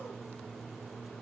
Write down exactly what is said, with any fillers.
(no speech)